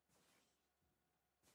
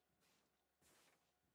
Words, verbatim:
(no speech)